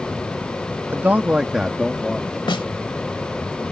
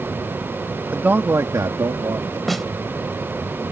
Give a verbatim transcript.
A dog like that don't want much.